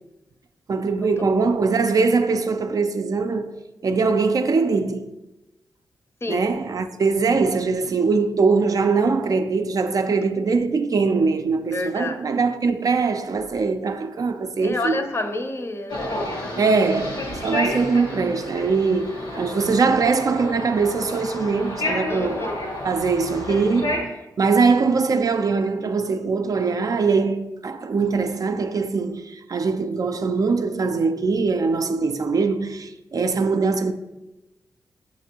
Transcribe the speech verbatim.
contribuir com alguma coisa. Às vezes a pessoa está precisando é de alguém que acredite, Sim. né? Às vezes é isso, às vezes assim, o entorno já não acredita, já desacredita desde pequeno mesmo na pessoa. Vai, Verdade. vai dar porque não presta, vai ser traficante, vai ser, É, olha enfim. a família, né? É, só vai ser que não presta. Aí acho que você já cresce com aquilo na cabeça, só isso mesmo, só dá para fazer isso aqui. Mas aí quando você vê alguém olhando para você com outro olhar, e aí a- o interessante é que assim, a gente gosta muito de fazer aqui, é a nossa intenção mesmo, é essa mudança